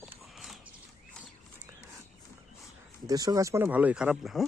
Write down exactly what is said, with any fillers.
দেড়শো গাছ মানে ভালোই, খারাপ না। হ্যাঁ